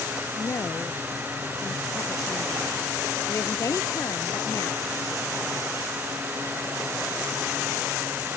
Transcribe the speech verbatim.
No, I haven't noticed. There isn't any time but now.